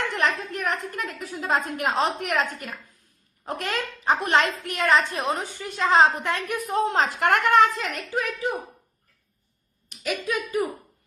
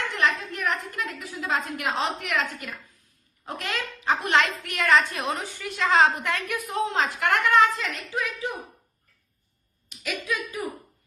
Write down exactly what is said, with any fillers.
লাইফটা ক্লিয়ার আছে কিনা দেখতে শুনতে পাচ্ছেন কিনা, অল ক্লিয়ার আছে কিনা। ওকে আপু লাইফ ক্লিয়ার আছে। অনুশ্রী সাহা আপু থ্যাংক ইউ সো মাচ। কারা কারা আছেন একটু একটু একটু একটু